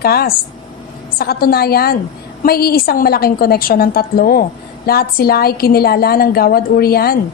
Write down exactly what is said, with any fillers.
cast. Sa katunayan, may iisang malaking koneksyon ng tatlo. Lahat sila ay kinilala ng Gawad Urian.